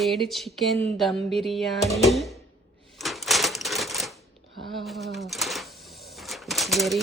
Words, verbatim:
వేడి chicken dum biryani. It's very